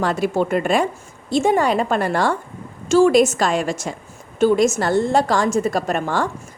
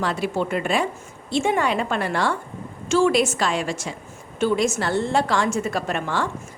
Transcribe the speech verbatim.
மாதிரி போட்டுடுறேன். இதை நான் என்ன பண்ணேன்னா டூ டேஸ் காய வச்சேன். டூ டேஸ் நல்லா காஞ்சதுக்கப்புறமா